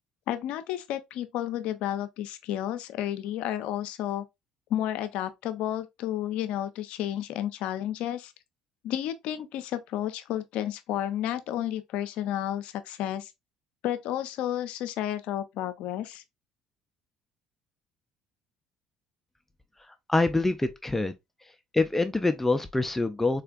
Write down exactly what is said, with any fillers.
I've noticed that people who develop these skills early are also more adaptable to, you know, to change and challenges. Do you think this approach could transform not only personal success, but also societal progress? I believe it could. If individuals pursue goals